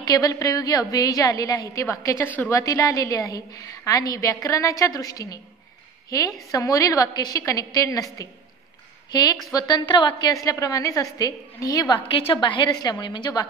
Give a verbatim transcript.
केवल प्रयोगी अव्ययी जे आलेले आहे ते वाक्याच्या सुरुवातीला आलेले आहे आणि व्याकरणाच्या दृष्टीने हे समोरील वाक्याशी कनेक्टेड नसते. हे एक स्वतंत्र वाक्य असल्याप्रमाणेच असते आणि हे वाक्याच्या बाहेर असल्यामुळे म्हणजे वाक्य